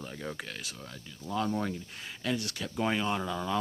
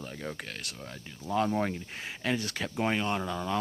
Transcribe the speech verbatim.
Like, okay, so I do the lawn mowing, and it just kept going on and on and on.